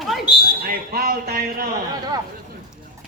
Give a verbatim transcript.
Ay, foul tayo ron.